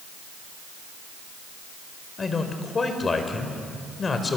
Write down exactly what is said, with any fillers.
I don't quite like him, not so